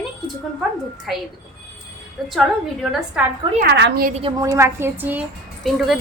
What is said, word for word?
কিছুক্ষণ পর দুধ খাইয়ে দেবো। তো চলো ভিডিওটা স্টার্ট করি। আর আমি এদিকে মুড়ি মাখিয়েছি, পিন্টুকে